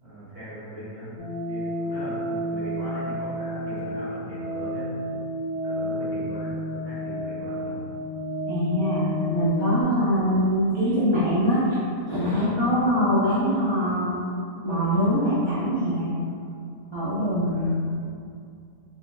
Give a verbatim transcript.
uh, saya memberikan di dalam sebagai kualitas di kooperatif dalam metode kebetulan nanti privasi. À, mình có uh, kiến trên mạng á, mình thấy có uh, bán uh, bò nướng lạc cảnh nè, ở đường